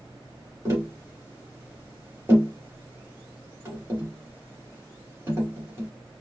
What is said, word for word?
(no speech)